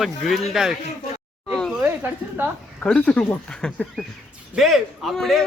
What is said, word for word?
கிரில்டா இருக்கு. கடிச்சிருந்தா கடிச்சிருமா டேய் அப்படியே